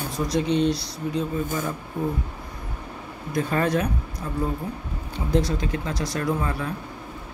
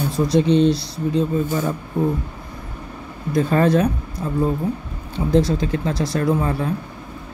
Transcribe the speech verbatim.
सोचे कि इस वीडियो को एक बार आपको दिखाया जाए आप लोगों को। आप देख सकते हैं कितना अच्छा शैडो मार रहा है।